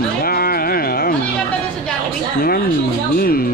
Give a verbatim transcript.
Ah, ah, ah.